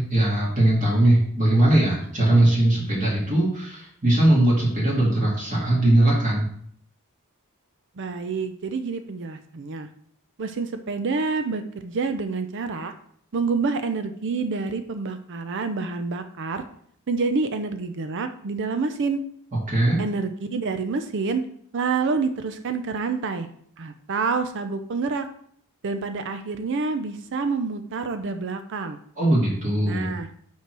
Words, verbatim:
Ya, pengen tahu nih, bagaimana ya cara mesin sepeda itu bisa membuat sepeda bergerak saat dinyalakan? Baik, jadi gini penjelasannya. Mesin sepeda bekerja dengan cara mengubah energi dari pembakaran bahan bakar menjadi energi gerak di dalam mesin. Oke, Energi dari mesin lalu diteruskan ke rantai atau sabuk penggerak dan pada akhirnya bisa memutar roda belakang. oh begitu. Nah,